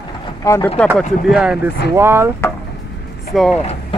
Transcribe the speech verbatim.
on the property behind this wall. So